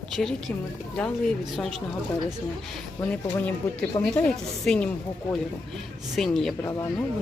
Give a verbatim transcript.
Черіки ми купляли від сонячного березня. Вони повинні бути, пам'ятаєте, з синього кольору. Сині я брала. Ну,